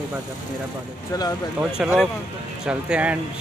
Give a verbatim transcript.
मेरा बात चलो चलो चलते हैं।